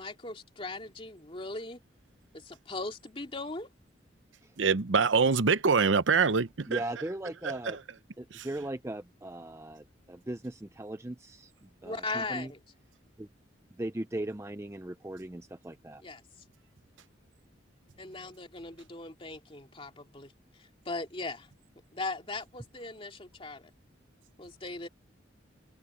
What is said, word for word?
MicroStrategy really is supposed to be doing? It owns Bitcoin, apparently. Yeah, they're like a they're like a, uh, a business intelligence uh, right. company. They do data mining and reporting and stuff like that. Yes. And now they're going to be doing banking, probably. But yeah, that that was the initial charter. Was dated